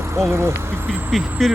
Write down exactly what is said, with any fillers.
olur. Bir, bir, bir